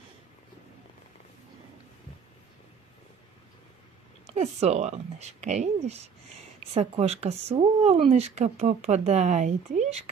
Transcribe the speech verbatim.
Солнышко, видишь? С окошка солнышко попадает. Видишь?